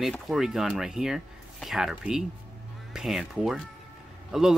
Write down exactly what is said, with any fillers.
A Porygon right here, Caterpie, Panpour, Alolan